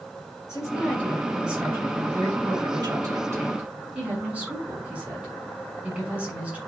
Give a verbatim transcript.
Since the idea of the discussion, very little of the child hesitated. He had no scruple, he said, in confessing his